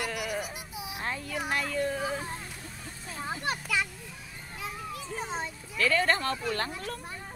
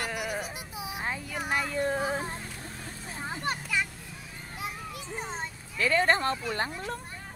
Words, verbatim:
Ayun-ayun. Dede udah mau pulang belum?